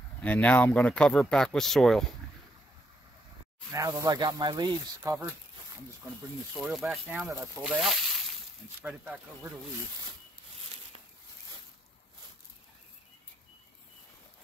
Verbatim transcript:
And now I'm going to cover it back with soil. Now that I got my leaves covered, I'm just going to bring the soil back down that I pulled out and spread it back over the leaves.